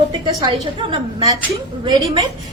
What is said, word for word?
প্রত্যেকটা শাড়ির সাথে আমরা ম্যাচিং রেডিমেড